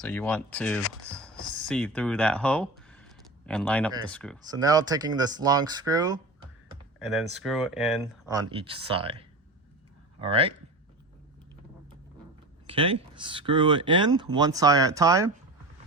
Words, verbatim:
So you want to see through that hole and line up okay. the screw. So now taking this long screw and then screw it in on each side. All right. Okay, screw it in one side at a time.